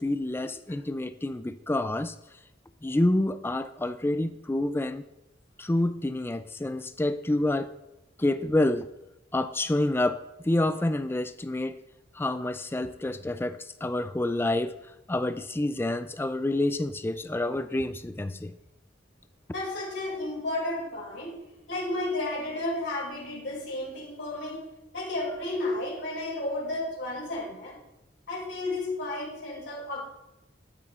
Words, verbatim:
feel less intimidating because you are already proven through tiny actions that you are capable of showing up. We often underestimate how much self trust affects our whole life, our decisions, our relationships, or our dreams, you can say. That's such an important point. Like my gratitude habit did the same thing for me. Like every night when I wrote that one sentence, I feel this quiet sense of